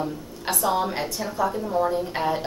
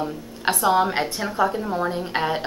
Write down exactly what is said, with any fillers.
Um, I saw him at ten o'clock in the morning at